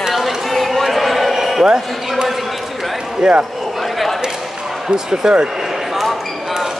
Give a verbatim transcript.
They only two D ones and what? Two D ones and D two, right? Yeah. What do you guys think? Who's the third?